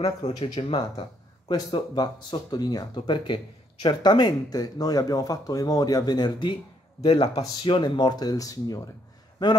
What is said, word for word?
una croce gemmata. Questo va sottolineato perché certamente noi abbiamo fatto memoria venerdì della passione e morte del Signore, ma è una